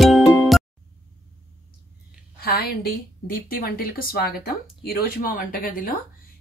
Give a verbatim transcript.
Hi అండి, దీప్తి వంటిలకు స్వాగతం. ఈ రోజు మా వంటగదిలో